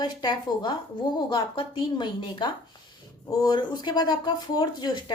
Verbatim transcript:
Step होगा वो होगा आपका तीन महीने का। और उसके बाद आपका फोर्थ जो स्टेप